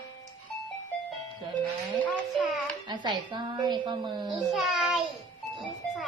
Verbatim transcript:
สวยไหมใช่ใส่สร้อยข้อมือใช่